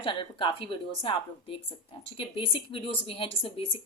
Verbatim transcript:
Channel पर काफ़ी videos है, आप लोग देख सकते हैं। ठीक है, बेसिक वीडियोस भी हैं, जैसे बेसिक